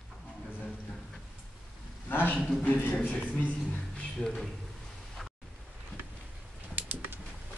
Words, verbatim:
Газетка. Наші тут диві, як всіх сміттів. Świetnie.